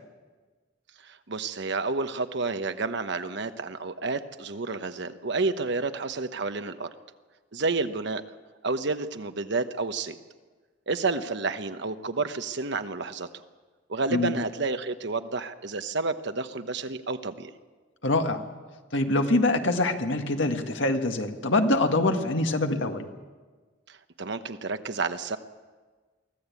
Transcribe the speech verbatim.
بُص، هي أول خطوة هي جمع معلومات عن أوقات ظهور الغزال وأي تغيرات حصلت حوالين الأرض، زي البناء أو زيادة المبيدات أو الصيد. اسأل الفلاحين أو الكبار في السن عن ملاحظاتهم، وغالبًا إمم، هتلاقي خيط يوضح إذا السبب تدخل بشري أو طبيعي. رائع. طيب لو في بقى كذا احتمال كده لاختفاء الغزال، طب أبدأ أدوّر في أنهي سبب الأول؟ أنت ممكن تركز على السبب